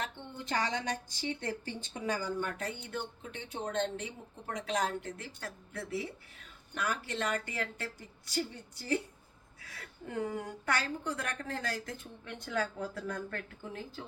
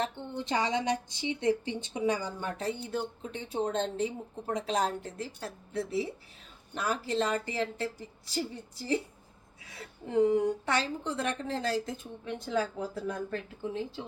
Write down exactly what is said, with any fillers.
నాకు చాలా నచ్చి తెప్పించుకున్నాం అనమాట. ఇది ఒక్కటి చూడండి, ముక్కు పుడక లాంటిది పెద్దది. నాకు ఇలాంటి అంటే పిచ్చి పిచ్చి. టైం కుదరక నేనైతే చూపించలేకపోతున్నాను పెట్టుకుని.